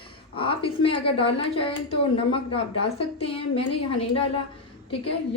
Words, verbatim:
आप इसमें अगर डालना चाहें तो नमक आप डाल सकते हैं, मैंने यहाँ नहीं डाला, ठीक है।